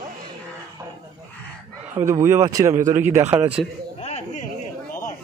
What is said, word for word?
আমি তো বুঝতে পারছি না ভেতরে কি দেখার আছে।